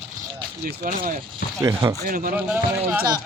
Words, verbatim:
Guys, ano nga? Ayun, parang